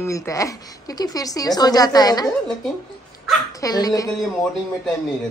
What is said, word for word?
मिलता है क्योंकि फिर से यूज हो जाता है ना, लेकिन खेलने के लिए मॉर्निंग में टाइम नहीं रहता।